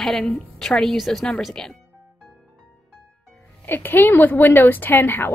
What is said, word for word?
ahead and try to use those numbers again. It came with Windows ten, however.